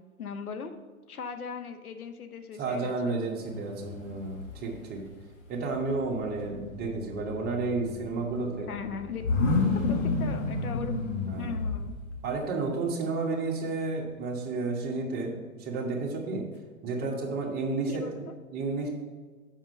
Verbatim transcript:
নাম বলো। শাহজাহান এজেন্সিতে সুইসাইড শাহজাহান এজেন্সিতে আছে, ঠিক ঠিক, এটা আমিও মানে দেখেছি, মানে ওনার এই সিনেমাগুলোতে। হ্যাঁ হ্যাঁ প্রত্যেকটা এটা ওর। আরেকটা নতুন সিনেমা বেরিয়েছে সৃজিতে, সেটা দেখেছো কি? যেটা হচ্ছে তোমার ইংলিশে ইংলিশ